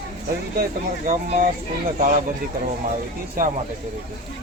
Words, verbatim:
રજનીભાઈ, તમારા ગામમાં સ્કૂલને તાળાબંધી કરવામાં આવી હતી, શા માટે કરી હતી?